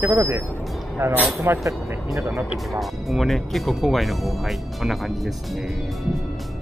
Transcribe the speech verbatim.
ということで、あの、友達たちとね、みんなと乗ってきます。ここもね、結構郊外の方、はい、こんな感じですね。